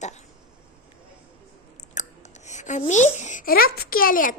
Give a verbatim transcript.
आम्ही रफ केल्यात.